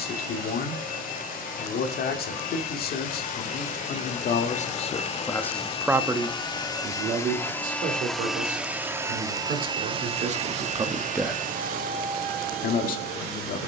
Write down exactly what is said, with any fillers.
sixty-one, a war tax of fifty cents on each one hundred dollars of certain classes of property is levied for a special purpose, and the principal is just as the public debt. And also,